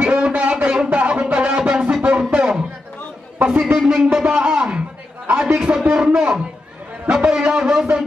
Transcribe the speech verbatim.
Una kayong akong kalaban si Porto. Pasiding ning badaa, adik sa turno. Napailawas ang